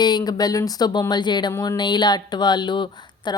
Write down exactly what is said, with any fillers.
ఇంకా బెలూన్స్తో బొమ్మలు చేయడము, నెయిల్ ఆర్ట్ వాళ్ళు, తర్వాత